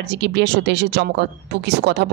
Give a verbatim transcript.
আজকে প্রিয়া সত্যি এসে চমকাত কিছু কথা